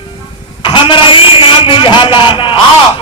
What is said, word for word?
हमरा ई ना बुझाला।